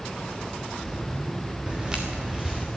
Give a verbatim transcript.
(no speech)